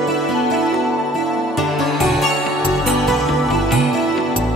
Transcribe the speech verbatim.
(no speech)